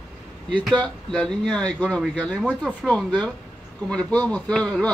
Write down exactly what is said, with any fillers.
Y está la línea económica. Le muestro Flounder como le puedo mostrar al barco.